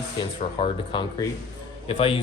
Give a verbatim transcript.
stands for hard concrete. If I use